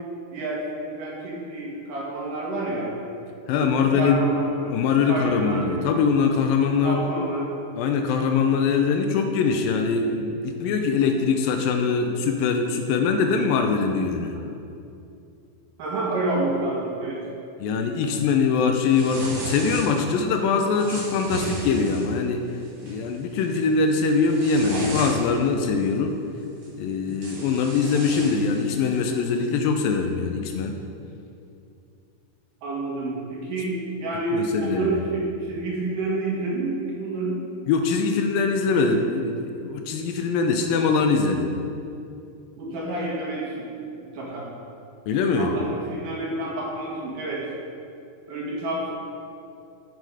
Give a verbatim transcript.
diğer erkekli kahramanlar var ya. He, Marvel'in Marvel'in kahramanları. Tabii bunlar kahramanlar. Aynen, kahramanlar evleni çok geniş yani. Bitmiyor ki elektrik saçanı, süper Süperman de değil mi Marvel'in bir ürünü? Aha, öyle oldu. Yani X-Men'i var, şeyi var. Seviyorum açıkçası da bazıları çok fantastik geliyor ama yani yani bütün filmleri seviyorum diyemem. Bazılarını seviyorum. Ee, onları da izlemişimdir yani. X-Men mesela özellikle çok severim yani X-Men. Anladım. Peki yani mesela çizgi filmlerini izledin mi bunları? Yok, çizgi filmlerini izlemedim. O çizgi filmlerin de sinemalarını izledim. Mutlaka izlemelisin. Mutlaka. Öyle mi?